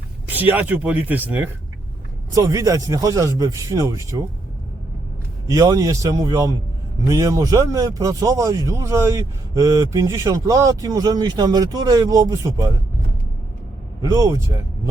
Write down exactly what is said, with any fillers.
przyjaciół politycznych, co widać chociażby w Świnoujściu, i oni jeszcze mówią: my nie możemy pracować dłużej, pięćdziesiąt lat i możemy iść na emeryturę i byłoby super. Ludzie, no